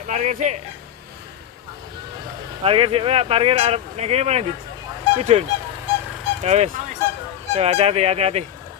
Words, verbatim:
Parkir sih. Parkir sih, parkir arep nek kene mana, Dit? Idun. Ya wis. Hati-hati, hati-hati.